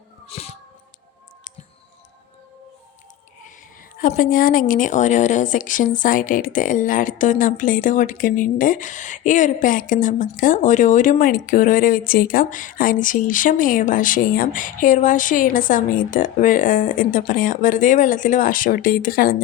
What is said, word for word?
അപ്പം ഞാനങ്ങനെ ഓരോരോ സെക്ഷൻസായിട്ട് എടുത്ത് എല്ലായിടത്തും നമ്മൾ ഇത് കൊടുക്കുന്നുണ്ട്. ഈ ഒരു പാക്ക് നമുക്ക് ഒരു ഒരു മണിക്കൂർ വരെ വെച്ചേക്കാം. അതിന് ശേഷം ഹെയർ വാഷ് ചെയ്യാം. ഹെയർ വാഷ് ചെയ്യുന്ന സമയത്ത് എന്താ പറയുക, വെറുതെ വെള്ളത്തിൽ വാഷ് ഔട്ട് ചെയ്ത് കളഞ്ഞാൽ